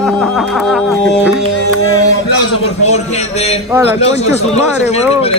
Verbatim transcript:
Aplauso, por favor, gente. Hola, concha su madre, weón.